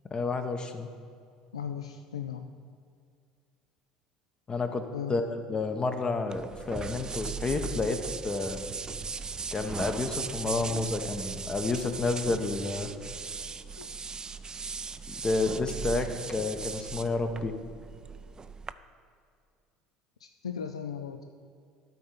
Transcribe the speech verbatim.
آه، واحد وعشرين. واحد وعشرين اهو. انا كنت آه. آه، مرة في نمت وصحيت لقيت آه، كان ابي يوسف ومروان موسى. كان ابي يوسف نزل آه، ديس تراك آه، كان اسمه يا ربي. مش فاكر اسامي برضه.